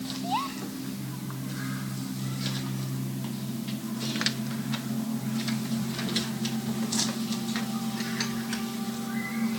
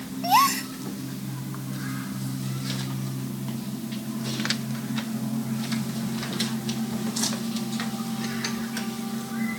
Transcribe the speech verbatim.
(no speech)